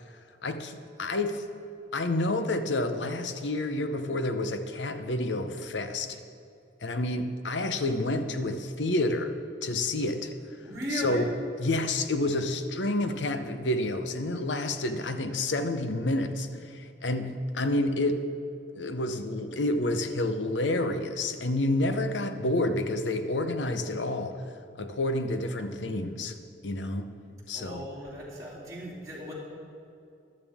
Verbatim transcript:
I c I I know that, uh, last year, year before, there was a cat video fest, and I mean, I actually went to a theater to see it. Really? So, yes, it was a string of cat v videos, and it lasted, I think, seventy minutes, and, I mean, it it was it was hilarious, and you never got bored because they organized it all according to different themes, you know? So Oh, that's, uh do you did what